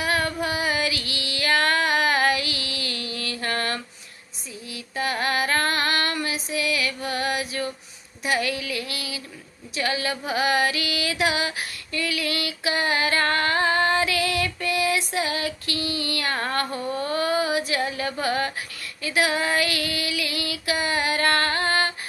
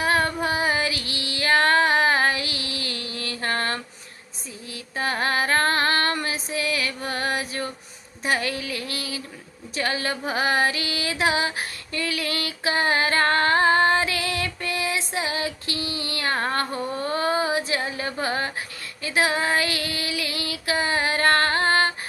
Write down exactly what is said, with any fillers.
भरी आई हम सीताराम से भजो धैली जल भरी धैली करारे पे सखिया हो जल भरी धैली करा